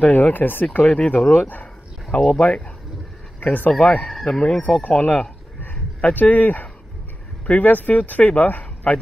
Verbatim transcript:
There you can see clearly the road. Our bike can survive the Marine Four Corner. Actually, previous few trips, uh,